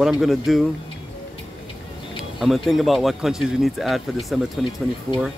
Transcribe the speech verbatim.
What I'm gonna do, I'm gonna think about what countries we need to add for December twenty twenty-four.